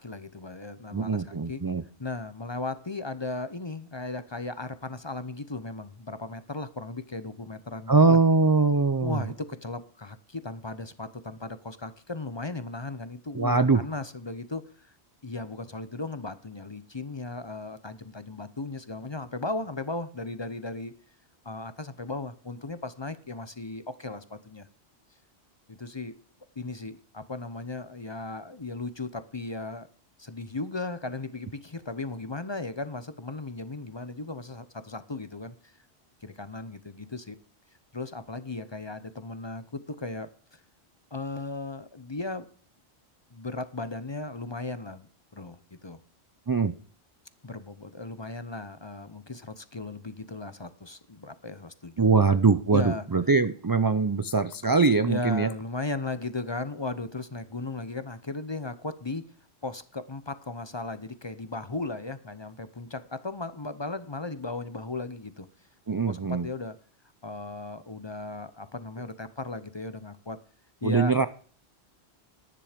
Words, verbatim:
Gila gitu, Mbak, ya, na panas Mhm mhm kaki. mhm. Nah, melewati ada ini, ada kayak air panas alami gitu loh memang, berapa meter lah, kurang lebih kayak dua puluh meteran gitulah. Wah, Oh. itu kecelap kaki tanpa ada sepatu, tanpa ada kaos kaki kan lumayan ya menahan kan itu, uh, Waduh. panas, udah gitu iya, bukan soal itu doang kan batunya licinnya, eee, tajam-tajam batunya segala macam sampai bawah sampai bawah, dari dari dari, eee, atas sampai bawah. Untungnya pas naik ya masih okelah sepatunya. Itu sih, ini sih, apa namanya, ya ya lucu tapi ya sedih juga kadang dipikir-pikir, tapi mau gimana ya kan, masa temen minjemin gimana juga, masa sat satu-satu gitu kan, kiri kanan gitu, gitu sih. Terus apalagi ya, kayak ada temen aku tuh kayak, eee, dia berat badannya lumayanlah, Bro, gitu. Mhm. Berbobot eee, lumayanlah, eee, mungkin seratus kilo lebih gitulah, seratus berapa ya, seratus tujuh Waduh waduh, iya. berarti memang besar sekali ya mungkin ya? Ya, lumayanlah gitu kan. Waduh, terus naik gunung lagi kan, akhirnya dia nggak kuat di pos keempat kalau nggak salah, jadi kayak di bahulah ya, nggak nyampe puncak atau ma ma malah malah di bawahnya bahu lagi gitu. Di Mhm pos empat dia mhm. udah, eee, udah apa namanya, udah tepar lah gitu ya, udah nggak kuat. Udah Ya nyerah?